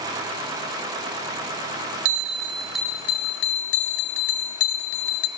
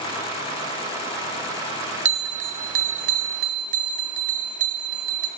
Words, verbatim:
(no speech)